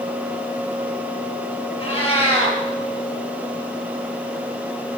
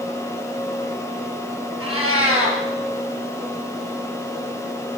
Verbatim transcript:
(no speech)